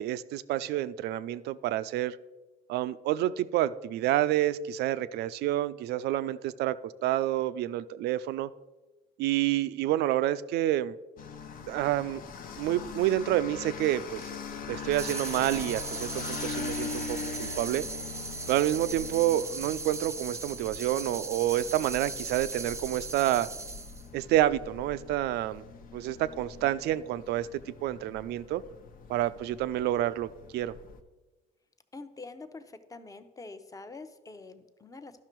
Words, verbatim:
este espacio de entrenamiento para hacer, am, otro tipo de actividades, quizá de recreación, quizá solamente estar acostado viendo el teléfono. Y y bueno, la verdad es que, am, muy muy dentro de mí sé que, pues, estoy haciendo mal y hasta cierto punto sí me siento un poco culpable, pero al mismo tiempo no encuentro como esta motivación o o esta manera quizá de tener como esta este hábito, ¿no? Esta, pues, esta constancia en cuanto a este tipo de entrenamiento para, pues, yo también lograr lo que quiero. Entiendo perfectamente y sabes, Eh, una de las